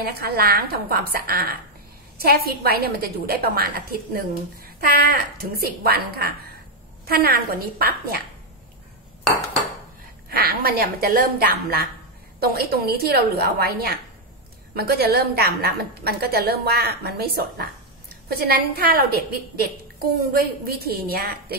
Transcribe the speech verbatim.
นะคะล้างทำความสะอาดแช่ฟิตไว้เนี่ยมันจะอยู่ได้ประมาณอาทิตย์หนึ่งถ้าถึงสิบวันค่ะถ้านานกว่านี้ปั๊บเนี่ยหางมันเนี่ยมันจะเริ่มดำละตรงไอ้ตรงนี้ที่เราเหลือเอาไว้เนี่ยมันก็จะเริ่มดำละมันมันก็จะเริ่มว่ามันไม่สดละเพราะฉะนั้นถ้าเราเด็ดเด็ดกุ้งด้วยวิธีนี้จะ